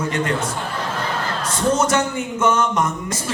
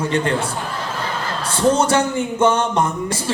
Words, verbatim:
하게 되었습니다. 소장님과 막내